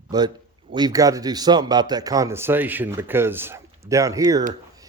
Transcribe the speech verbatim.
But we've got to do something about that condensation, because down here